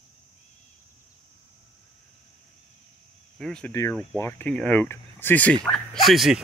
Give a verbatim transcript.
There's a deer walking out. Cece, Cece.